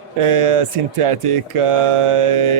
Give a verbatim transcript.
eh, sintetic, eh,